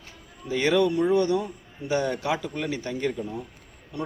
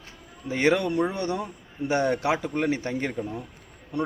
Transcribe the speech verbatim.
இந்த இரவு முழுவதும் இந்த காட்டுக்குள்ளே நீ தங்கியிருக்கணும்.